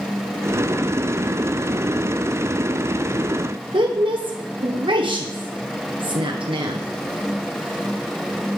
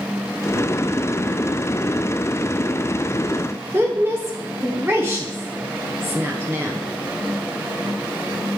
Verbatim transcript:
Goodness gracious, snapped Nan.